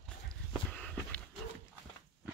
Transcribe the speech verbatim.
(no speech)